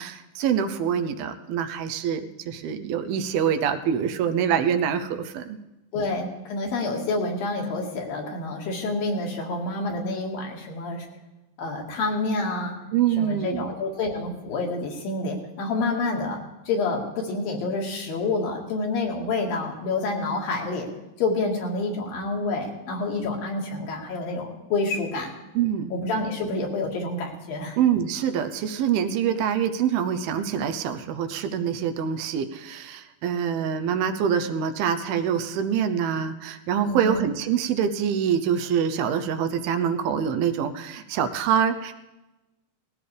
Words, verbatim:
最能抚慰你的，那还是就是有一些味道，比如说那碗越南河粉。对，可能像有些文章里头写的，可能是生病的时候，妈妈的那一碗什么呃，汤面啊，什么这种嗯。就最能抚慰自己心灵。然后慢慢地，这个不仅仅就是食物了，就是那种味道留在脑海里，就变成了一种安慰，然后一种安全感，还有那种归属感。嗯。我不知道你是不是也会有这种感觉？嗯，是的，其实年纪越大，越经常会想起来小时候吃的那些东西。呃，妈妈做的什么榨菜肉丝面呐，然后会有很清晰的记忆，就是小的时候在家门口有那种小摊儿。